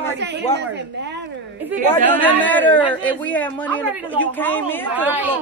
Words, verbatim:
already it doesn't matter. If it, it doesn't matter if we have money in the, you came in.